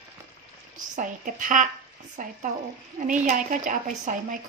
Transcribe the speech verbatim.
ใส่กระทะใส่เตาอบอันนี้ยายก็จะเอาไปใส่ไมโค